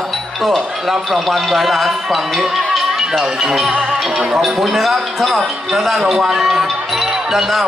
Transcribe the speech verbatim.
ตัวรับรางวัลร้อยล้านฝั่งนี้เดาดีขอบคุณนะครับสำหรับด้านรางวัลด้านหน้า